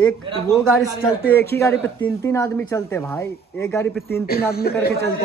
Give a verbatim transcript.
एक वो गाड़ी से चलते, एक ही गाड़ी पे तीन तीन आदमी चलते भाई, एक गाड़ी पे तीन तीन आदमी करके चलते।